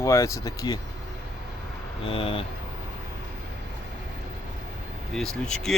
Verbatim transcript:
Бываются такие э, есть лючки.